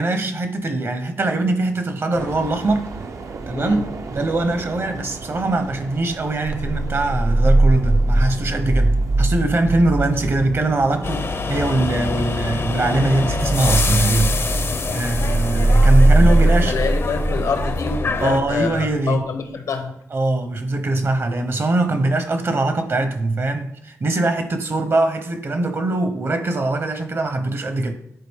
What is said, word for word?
ناقش حته ال... يعني الحته اللي عجبتني فيه حته الحجر اللي هو الاحمر، تمام، ده اللي هو ناقشه قوي يعني. بس بصراحه ما ما شدنيش قوي يعني الفيلم بتاع ذا دارك وورلد ده، ما حسيتوش قد كده. حسيته فاهم فيلم رومانسي كده بيتكلم عن علاقته هي وال والعالمه دي، نسيت اسمها اصلا تقريبا. آه، كان فاهم ان هو بيناقش اللي كانت في الارض دي اه ايوه هي دي. او كان بيحبها. اه مش متذكر اسمها حاليا، بس هو كان بيناقش اكتر العلاقه بتاعتهم، فاهم، نسي بقى حته صور بقى وحته الكلام ده كله وركز على العلاقه دي، عشان كده ما حبيتوش قد كده.